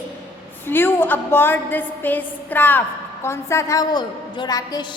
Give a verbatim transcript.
flu अबॉर्ड the spacecraft, कौन सा था वो जो राकेश